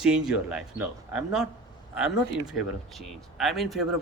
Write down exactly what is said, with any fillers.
change your life. No, I'm not. I'm not in favor of change. I'm in favor of